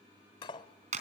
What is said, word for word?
(no speech)